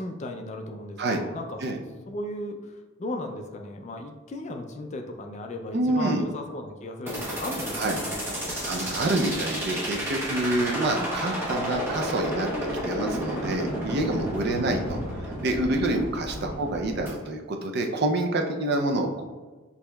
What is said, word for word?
賃貸になると思うんですけはい。ど、なんか、ええ。そういう、どうなんですかね、ま、一軒家の賃貸とかね、あればう一番良ん。さそうな気がするんですけど、あんのですはい。かね？あの、あるみたいで、結局、ま、簡単な過疎になってきてますので、家がもう売れないと。で、売るよりも貸した方がいいだろうということで、古民家的なものを